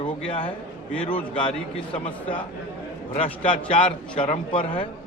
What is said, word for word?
हो गया है। बेरोजगारी की समस्या, भ्रष्टाचार चरम पर है।